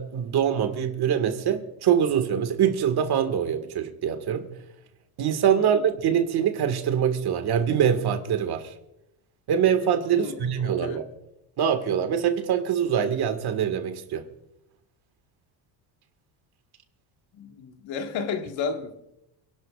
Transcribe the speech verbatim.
doğma, büyüyüp üremesi çok uzun sürüyor. Mesela üç yılda falan doğuyor bir çocuk diye atıyorum. İnsanlarla genetiğini karıştırmak istiyorlar. Yani bir menfaatleri var. Ve menfaatlerini Hmm, söylemiyorlar. okey. Ne yapıyorlar? Mesela bir tane kız uzaylı geldi seninle evlenmek istiyor. Güzel mi?